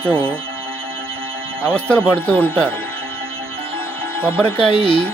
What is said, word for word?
అవస్థలు పడుతూ ఉంటారు. కొబ్బరికాయ